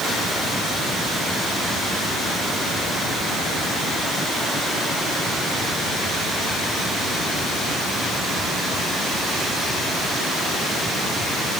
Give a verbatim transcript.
(no speech)